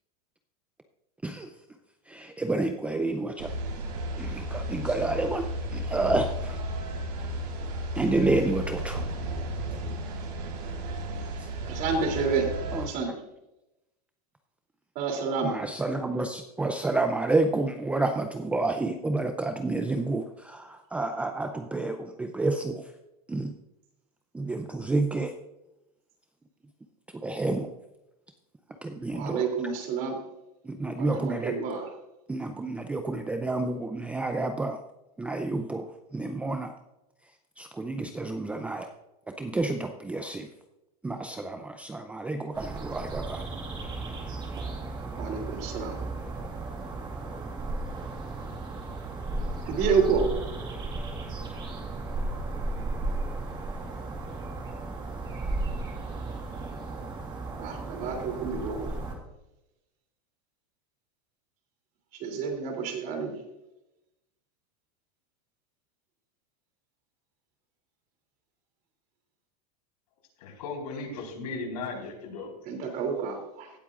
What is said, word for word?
Ebana ikwari wacha. Nikalale bwana. Endeleeni watoto. Asante shehe. Asante. Assalamu wassalamu alaikum wa rahmatullahi wa barakatuh. Mwenyezi Mungu atupe umri mrefu, ndiye mtuzike turehemu. Alaikum assalam. Najua kuna dada najua kuna dada yangu na yale hapa na yupo, nimemwona siku nyingi sitazungumza naye, lakini kesho nitakupigia simu. Maassalamu assalamu alaikum wa rahmatullahi wa barakatuh. Alaikum assalam. Ndiye uko Shezeni hapo shirani. Kongo niko subiri naje kidogo. Nitakauka.